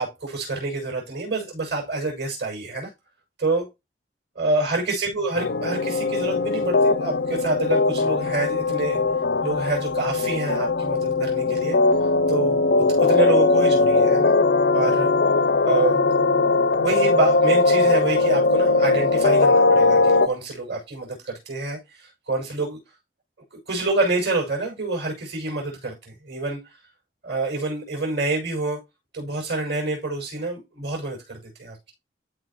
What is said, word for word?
आपको कुछ करने की ज़रूरत नहीं है, बस बस आप एज़ अ गेस्ट आइए, है ना? तो अ, हर किसी को हर हर किसी की ज़रूरत भी नहीं पड़ती। आपके साथ अगर कुछ लोग हैं, इतने लोग हैं जो काफ़ी हैं आपकी मदद करने के लिए, तो उत उतने लोगों को ही जोड़िए, है ना? और अ, वही बा मेन चीज़ है वही कि आपको ना आइडेंटिफ़ाई करना पड़ेगा कि कौन से लोग आपकी मदद करते हैं, कौन से लोग कु कुछ लोगों का नेचर होता है ना कि वो हर किसी की मदद करते हैं। इवन अ, इवन इवन नए भी हों, तो बहुत सारे नए-नए पड़ोसी ना बहुत मदद कर देते हैं आपकी।